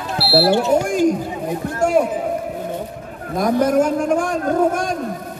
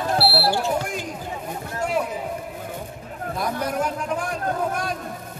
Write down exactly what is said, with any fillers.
Dalawa, uy! Ay, pito! Number one na naman, Rukan!